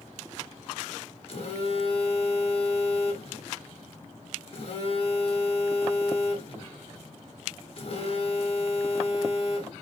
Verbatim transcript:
(no speech)